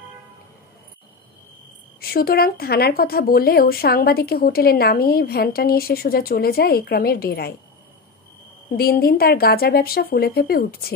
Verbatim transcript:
সুতরাং থানার কথা বললেও সাংবাদিককে হোটেলে নামিয়েই ভ্যানটা নিয়ে সে সোজা চলে যায় একরামের ডেরায়। দিন দিন তার গাঁজার ব্যবসা ফুলে ফেঁপে উঠছে।